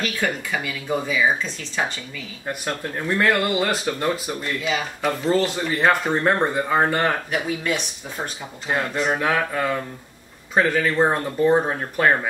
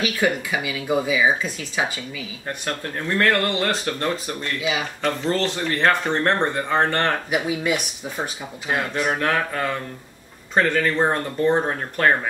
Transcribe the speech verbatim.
He couldn't come in and go there because he's touching me. That's something. And we made a little list of notes that we, yeah. of rules that we have to remember that are not... That we missed the first couple times. Yeah, that are not um, printed anywhere on the board or on your player mat.